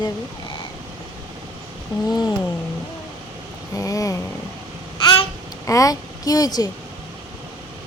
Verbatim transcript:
যাবে। হুম হ্যাঁ, কি হয়েছে?